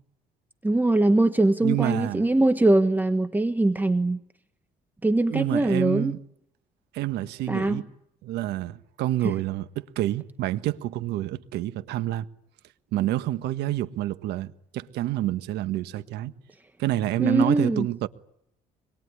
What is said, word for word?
Đúng rồi, là môi trường xung Nhưng quanh ấy. Chị mà nghĩ môi trường là một cái hình thành cái nhân cách nhưng mà rất là em lớn. em lại suy nghĩ Sao? là con người là ích kỷ, bản chất của con người là ích kỷ và tham lam. Mà nếu không có giáo dục và luật lệ, chắc chắn là mình sẽ làm điều sai trái. Cái này là em đang nói theo Ừm, tuân tự.